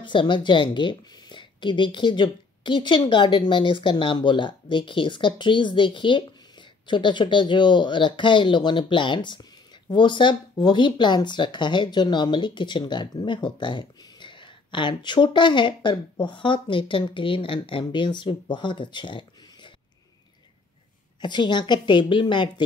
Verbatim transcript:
समझ जाएंगे कि देखिए जो किचन गार्डन मैंने इसका नाम बोला, देखिए इसका ट्रीज देखिए, छोटा छोटा जो रखा है इन लोगों ने प्लांट्स, वो सब वही प्लांट्स रखा है जो नॉर्मली किचन गार्डन में होता है। एंड छोटा है पर बहुत neat and clean and ambience भी बहुत अच्छा है। अच्छा, यहाँ का टेबल मैट